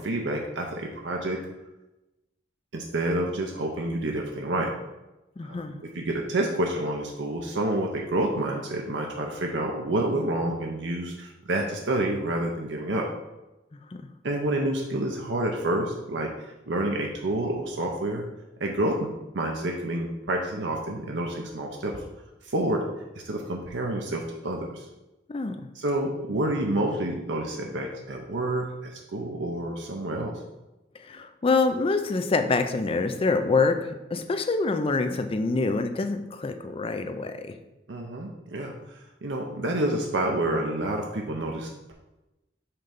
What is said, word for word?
feedback after a project instead of just hoping you did everything right. Uh-huh. If you get a test question wrong in school, someone with a growth mindset might try to figure out what went wrong and use that to study rather than giving up. Uh-huh. And when a new skill is hard at first, like learning a tool or software, a growth mindset can mean practicing often and noticing small steps forward instead of comparing yourself to others. Oh. So, where do you mostly notice setbacks? At work, at school, or somewhere else? Well, most of the setbacks I notice, they're at work, especially when I'm learning something new and it doesn't click right away. Hmm. Yeah. You know, that is a spot where a lot of people notice